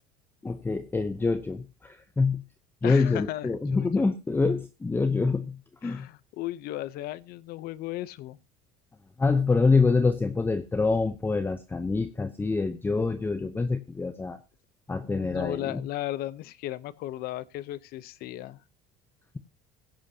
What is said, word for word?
Ok, el yoyo. Yoyo, Yo-yo. ¿no? ¿Ves? Yoyo. Uy, yo hace años no juego eso. Ah, por eso digo es de los tiempos del trompo, de las canicas, sí, del yoyo. Yo pensé que ibas a, a tener No, la, ahí. la verdad ni siquiera me acordaba que eso existía.